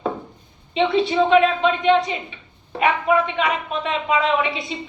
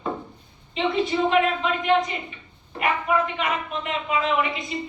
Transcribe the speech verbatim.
কেউ কি চিরকাল এক বাড়িতে আছেন? এক পাড়া থেকে আরেক পাড়ায় পাড়ায় অনেকে শিফট